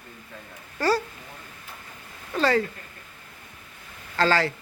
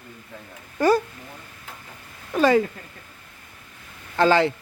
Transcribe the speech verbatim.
อะไรอะไร